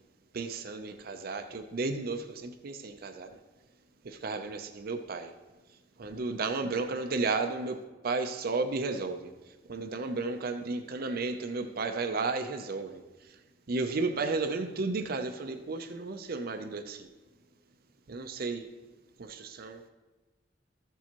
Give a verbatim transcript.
pensando em casar, que eu desde novo eu sempre pensei em casar. Né? Eu ficava vendo assim, meu pai, quando dá uma bronca no telhado, meu pai sobe e resolve. Quando dá uma bronca de encanamento, meu pai vai lá e resolve. E eu via meu pai resolvendo tudo de casa. Eu falei, poxa, eu não vou ser um marido assim. Eu não sei construção,